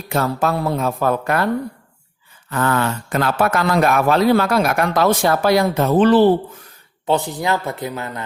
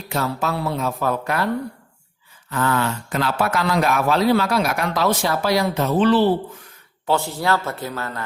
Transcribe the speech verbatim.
gampang menghafalkan. Nah, kenapa? Karena nggak hafal ini maka nggak akan tahu siapa yang dahulu, posisinya bagaimana.